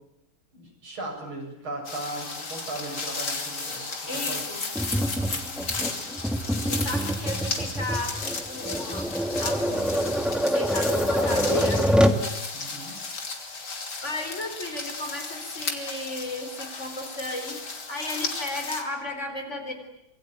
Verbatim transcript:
chato mesmo, tá, tá insuportável de trabalhar com você. Isso. Sabe que eu vou ficar aí meu filho, ele começa a se, se com você aí, aí ele pega, abre a gaveta dele.